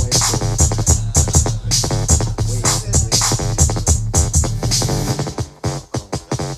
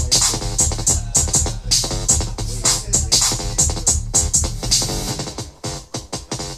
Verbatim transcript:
(no speech)